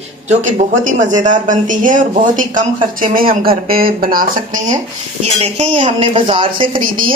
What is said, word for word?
जो कि बहुत ही मज़ेदार बनती है और बहुत ही कम खर्चे में हम घर पे बना सकते हैं। ये देखें, ये हमने बाज़ार से ख़रीदी है।